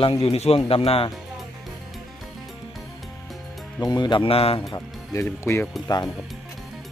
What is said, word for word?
กำลังอยู่ในช่วงดำนาลงมือดำนานะครับเดี๋ยวจะไปคุยกับคุณตานะครับ